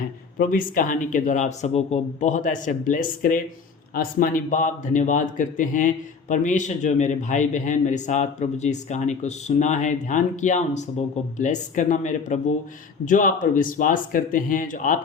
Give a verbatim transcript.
प्रभु इस कहानी के द्वारा आप सबों को बहुत ऐसे ब्लेस करे। आसमानी बाप, धन्यवाद करते हैं परमेश्वर, जो मेरे भाई बहन मेरे साथ प्रभु जी इस कहानी को सुना है, ध्यान किया, उन सबों को ब्लेस करना मेरे प्रभु। जो आप पर विश्वास करते हैं, जो आप